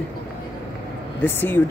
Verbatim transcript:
This see you